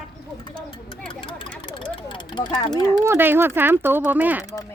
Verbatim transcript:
บ่ค่ะแม่โอ้ได้ฮอดสามตัวบ่แม่